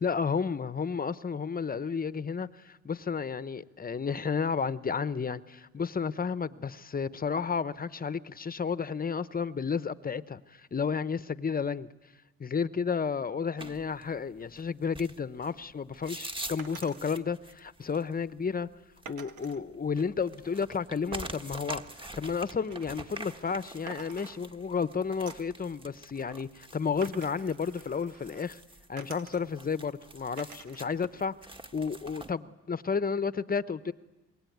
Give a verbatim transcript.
لا، هم هم اصلا هم اللي قالوا لي اجي هنا. بص انا يعني آه، ان احنا نلعب عندي عندي يعني. بص انا فاهمك، بس بصراحه ما اضحكش عليك، الشاشه واضح ان هي اصلا باللزقه بتاعتها، اللي هو يعني لسه جديده لانج. غير كده واضح ان هي ح- يعني شاشه كبيره جدا، ما اعرفش، ما بفهمش كام بوصه والكلام ده، بس واضح ان هي كبيره. و... و... واللي انت بتقولي اطلع اكلمهم، طب ما هو، طب ما انا اصلا يعني المفروض ما ادفعش، يعني انا ماشي ممكن اكون غلطان ان انا وافقتهم، بس يعني طب ما هو غصب عني برضه في الاول وفي الاخر. انا مش عارف اتصرف ازاي برضه، ما اعرفش، مش عايز ادفع. و... و... طب نفترض ان انا دلوقتي طلعت قلت